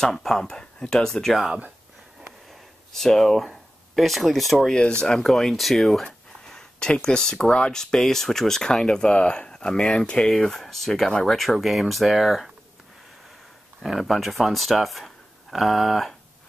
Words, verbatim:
sump pump. It does the job. So basically the story is I'm going to take this garage space, which was kind of a, a man cave. So you got my retro games there and a bunch of fun stuff. Uh,